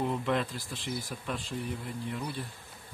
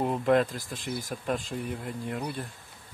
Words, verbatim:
Б триста шістдесят один Євгенії Руді.